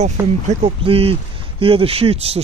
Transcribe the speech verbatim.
off and pick up the the other shoots, the